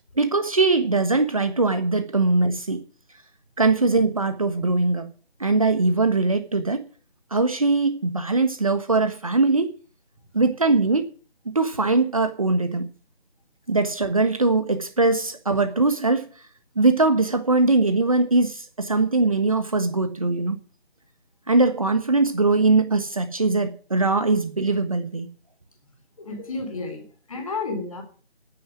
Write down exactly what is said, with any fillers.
because she doesn't try to hide that um, messy, confusing part of growing up. And I even relate to that how she balanced love for her family with a need to find her own rhythm. That struggle to express our true self without disappointing anyone is something many of us go through, you know. And her confidence grow in a such is a raw is believable way. Absolutely right. And I love